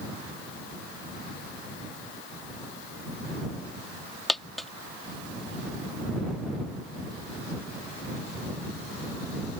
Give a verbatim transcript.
(no speech)